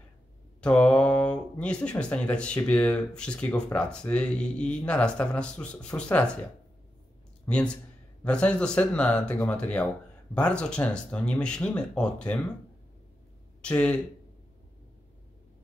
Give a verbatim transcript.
to nie jesteśmy w stanie dać z siebie wszystkiego w pracy i, i narasta w nas frustracja. Więc wracając do sedna tego materiału, bardzo często nie myślimy o tym, czy